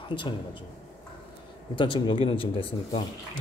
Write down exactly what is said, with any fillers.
한참 해가지고 일단 지금 여기는 지금 됐으니까